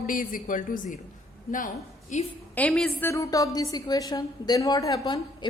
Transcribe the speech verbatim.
d is equal to zero. Now if m is the root of this equation, then what happen?